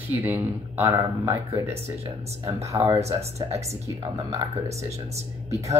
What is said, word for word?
executing on our micro decisions empowers us to execute on the macro decisions, because